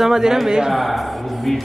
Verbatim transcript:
Sama della invece.